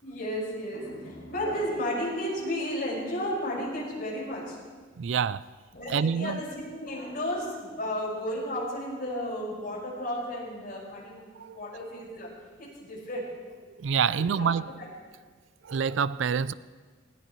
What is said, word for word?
Yes, yes. But this muddy games, we'll enjoy muddy games very much. Yeah, and Like, you yeah, know, the sitting indoors, uh, going outside in the water clouds and uh, muddy waters is uh, it's different. yeah, you I know, my love that. like our parents